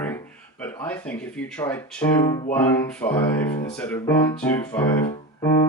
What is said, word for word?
But I think if you try two, one, five instead of one, two, five,